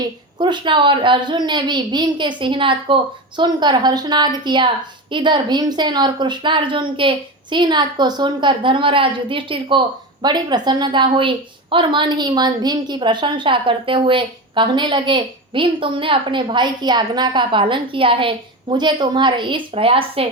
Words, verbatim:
कृष्ण और अर्जुन ने भी भीम के सिंहनाद को सुनकर हर्षनाद किया। इधर भीमसेन और कृष्णार्जुन के सिंहनाद को सुनकर धर्मराज युधिष्ठिर को बड़ी प्रसन्नता हुई और मन ही मन भीम की प्रशंसा करते हुए कहने लगे, भीम तुमने अपने भाई की आज्ञा का पालन किया है। मुझे तुम्हारे इस प्रयास से